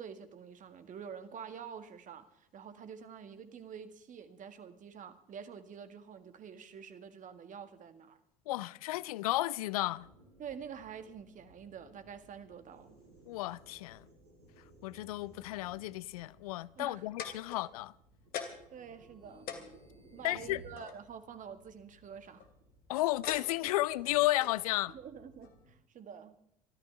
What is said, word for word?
一些东西上面，比如有人挂钥匙上，然后它就相当于一个定位器，你在手机上连手机了之后，你就可以实时的知道你的钥匙在哪儿。哇，这还挺高级的。对，那个还挺便宜的，大概三十多刀。我天，我这都不太了解这些，我但我觉得还挺好的。对，是的。但是然后放到我自行车上。哦，对，自行车容易丢呀，好像。是的。